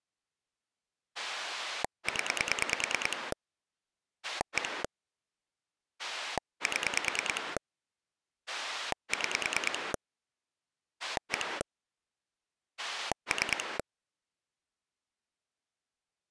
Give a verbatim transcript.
(no speech)